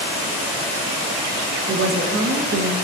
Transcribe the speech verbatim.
It was a common thing